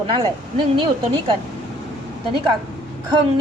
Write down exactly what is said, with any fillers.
นั่นแหละหนึ่งนิ้วตัวนี้กันตัวนี้กับเครื่อง